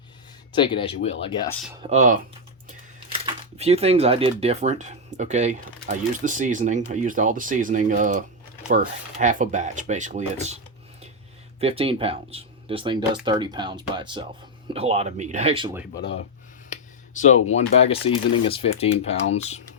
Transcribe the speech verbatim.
take it as you will, I guess. Uh, a few things I did different, okay? I used the seasoning. I used all the seasoning uh, for half a batch. Basically, it's fifteen pounds. This thing does thirty pounds by itself. A lot of meat, actually. But uh, so one bag of seasoning is fifteen pounds.